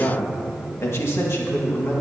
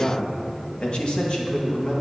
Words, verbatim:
And she said she couldn't remember